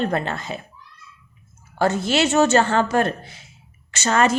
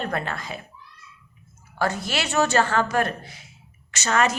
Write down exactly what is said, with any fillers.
बना है। और ये जो जहाँ पर क्षारीय